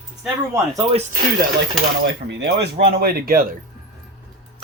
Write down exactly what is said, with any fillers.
It's never one. It's always two that like to run away from me. They always run away together.